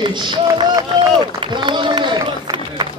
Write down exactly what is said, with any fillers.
Trabalhe!